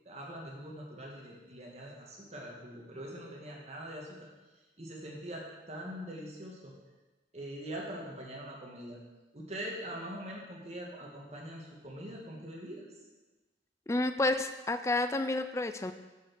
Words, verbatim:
Hablan de jugos naturales y le, y le añaden azúcar al jugo, pero ese no tenía nada de azúcar y se sentía tan delicioso, eh, ideal para acompañar una comida. ¿Ustedes, ah, más o menos, con qué ac- acompañan sus comidas? ¿Con qué bebidas? Mm, pues acá también aprovechamos.